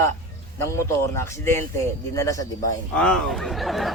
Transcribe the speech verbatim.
ng motor na aksidente, dinala sa Divine. Ah, okay.